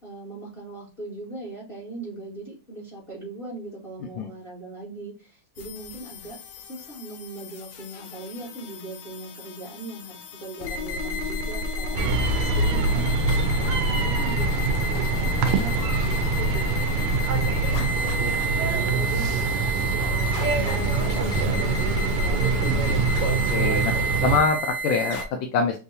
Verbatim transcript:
eee, memakan waktu juga ya kayaknya juga, jadi udah capek duluan gitu kalau mau Mhm. olahraga lagi. Jadi mungkin agak susah untuk membagi waktunya, apalagi aku juga punya kerjaan yang harus kukerjakan di rumah juga kan. Jadi memang, eee, aku tuh juga harus menyempatkan waktu itu gitu. Untuk, eee, olahraga juga untuk olahraga dan juga untuk olahraga diri ya. Oke, nah sama terakhir ya, ketika mis